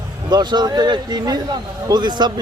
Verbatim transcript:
দশ হাজার টাকা কিনি পঁচিশ ছাব্বিশ